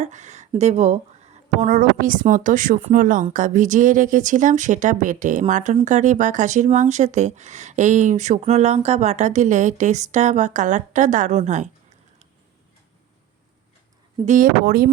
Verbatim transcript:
দেব পনেরো পিস মতো শুকনো লঙ্কা ভিজিয়ে রেখেছিলাম, সেটা বেটে। মাটন কারি বা খাসির মাংসতে এই শুকনো লঙ্কা বাটা দিলে টেস্টটা বা কালারটা দারুণ হয়। দিয়ে পরিমাণ